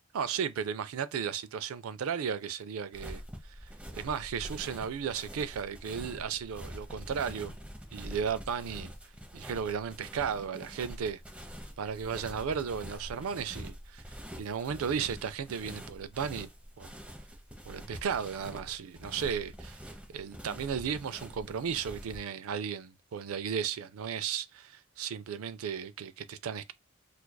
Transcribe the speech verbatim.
No, sí, pero imagínate la situación contraria, que sería que... Es más, Jesús en la Biblia se queja de que él hace lo, lo contrario y le da pan y, y creo que también pescado a la gente para que vayan a verlo en los sermones y, y en algún momento dice, esta gente viene por el pan y por, por el pescado nada más. Y no sé, el, también el diezmo es un compromiso que tiene alguien con la iglesia, no es simplemente que, que te están